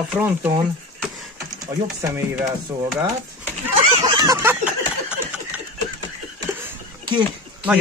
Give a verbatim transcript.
A fronton a jobb személyével szolgált. Ki?